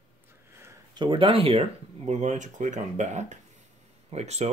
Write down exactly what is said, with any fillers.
So we're done here. We're going to click on back, like so.